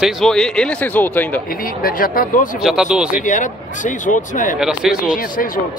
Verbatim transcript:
seis volts. Ele é seis volts ainda? Ele já tá doze volts. Já tá doze. Ele era seis volts na época. Era seis volts. seis volts.